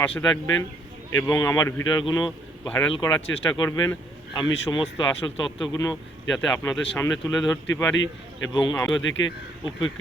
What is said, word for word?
পাশে থাকবেন এবং আমার ভিডিওগুলো ভাইরাল করার চেষ্টা করবেন। আমি সমস্ত আসল তথ্যগুলো যাতে আপনাদের সামনে তুলে ধরতে পারি এবং আমরা দেখে উপকৃত